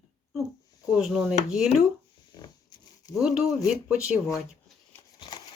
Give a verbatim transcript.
ну, кожну неділю буду відпочивати.